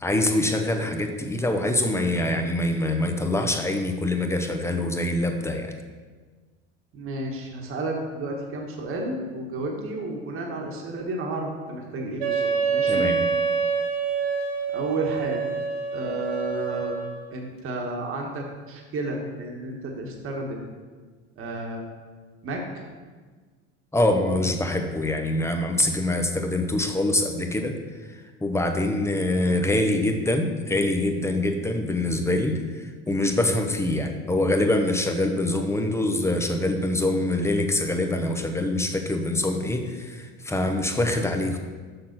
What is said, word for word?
عايزه يشغل حاجات تقيلة، وعايزه ما ي- يعني ما ي- ما يطلعش عيني كل ما اجي اشغله زي اللاب ده يعني. ماشي، هسألك دلوقتي كام سؤال وجاوبني، وبناء على الأسئلة دي أنا هعرف أنت محتاج إيه بالظبط. ماشي. تمام. أول حاجة، آه، أنت عندك مشكلة في إن أنت تستخدم آه ماك؟ اه مش بحبه يعني، ما ما امسك ما استخدمتوش خالص قبل كده. وبعدين آه، غالي جدا، غالي جدا جدا بالنسبة لي. ومش بفهم فيه يعني، هو غالبا مش شغال بنظام ويندوز، آه، شغال بنظام لينكس غالبا، او شغال مش فاكر بنظام ايه. فمش واخد عليه.